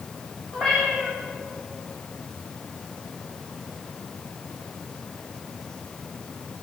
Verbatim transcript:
(no speech)